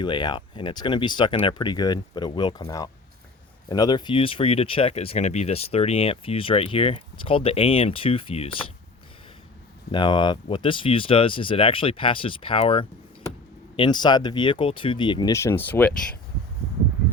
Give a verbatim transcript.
layout, and it's going to be stuck in there pretty good, but it will come out. Another fuse for you to check is going to be this thirty amp fuse right here. It's called the A M two fuse. Now uh, what this fuse does is it actually passes power inside the vehicle to the ignition switch.